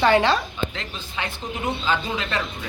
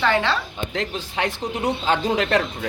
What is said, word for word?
তাই না? দেখ সাইজ কতটুক আর দুটোটাই প্যারট ফুটে।